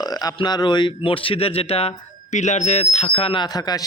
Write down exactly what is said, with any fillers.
আপনার ওই মসজিদের যেটা পিলার যে থাকা না থাকা